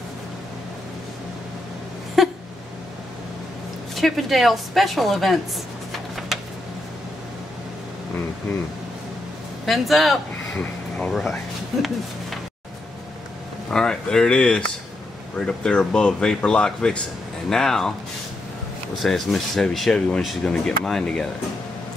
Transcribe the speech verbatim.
Chip and Dale special events. Mm-hmm. Pins up. All right. All right, there it is. Right up there above Vapor Lock Vixen. And now, we'll say it's Missus Heavy Chevy when she's going to get mine together.